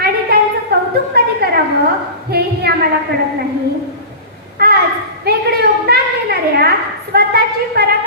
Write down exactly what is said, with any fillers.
आणि त्यांचं कौतुक कधी करावं हेही आम्हाला कळत नाही. आज वेगळे योगदान देणाऱ्या, स्वतःची पराकाष्ठा